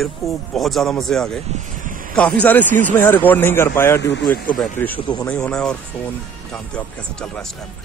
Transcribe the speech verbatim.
मेरे को बहुत ज़्यादा मज़े आ गए। काफ़ी सारे सीन्स में यहाँ रिकॉर्ड नहीं कर पाया ड्यू टू एक तो बैटरी इशू तो होना ही होना है, और फ़ोन जानते हो आप कैसा चल रहा है इस टाइम।